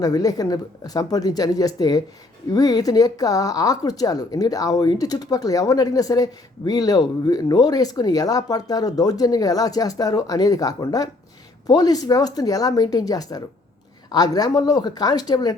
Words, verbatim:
విలేకరుని సంప్రదించి అని చేస్తే ఇవి ఇతని యొక్క ఆకృత్యాలు. ఎందుకంటే ఆ ఇంటి చుట్టుపక్కల ఎవరిని అడిగినా సరే వీళ్ళు నోరు వేసుకుని ఎలా పడతారో, దౌర్జన్యంగా ఎలా చేస్తారో అనేది కాకుండా పోలీస్ వ్యవస్థను ఎలా మెయింటైన్ చేస్తారు. ఆ గ్రామంలో ఒక కానిస్టేబుల్